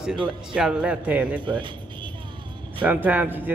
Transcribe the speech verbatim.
Just gotta let Tay in it, but sometimes you just